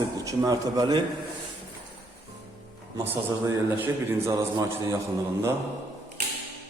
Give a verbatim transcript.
İki mərtəbəli masazırda yerləşir, birinci Araz marketin yaxınlığında.